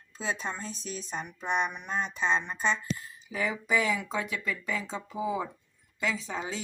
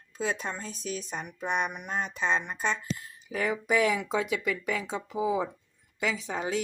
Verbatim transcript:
เพื่อทำให้สีสันปลามันน่าทานนะคะแล้วแป้งก็จะเป็นแป้งข้าวโพดแป้งสาลี่